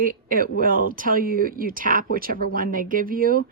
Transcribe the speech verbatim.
It will tell you, you tap whichever one they give you,